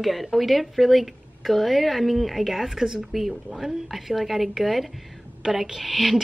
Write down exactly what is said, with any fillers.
good. We did really good, I mean, I guess, because we won. I feel like I did good, but I can't